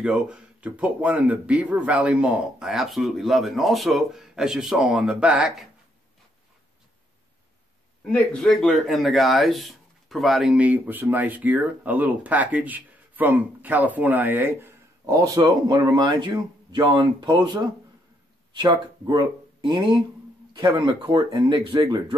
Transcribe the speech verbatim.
ago to put one in the Beaver Valley Mall. I absolutely love it. And also, as you saw on the back, Nick Ziegler and the guys providing me with some nice gear, a little package from California. Also, want to remind you, John Poza, Chuck Guarini, Kevin McCourt, and Nick Ziegler.